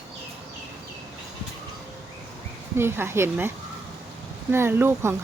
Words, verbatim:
นี่ค่ะเห็นไหมน่าลูกของ